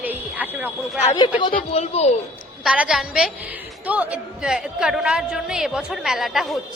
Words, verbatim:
এই আসামের অঙ্কুর উপরে আমি একটা কথা বলবো, তারা জানবে। তো করোনার জন্য এবছর মেলাটা হচ্ছে